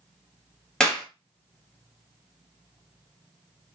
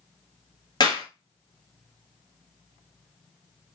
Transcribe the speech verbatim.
(no speech)